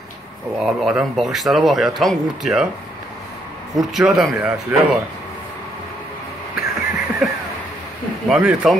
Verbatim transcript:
Abi adam bakışlara bak ya, tam kurt ya. Kurtçu adam ya, şuraya bak. Mami tam